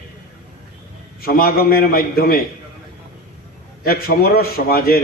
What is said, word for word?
সমাগমের মাধ্যমে এক সমরস সমাজের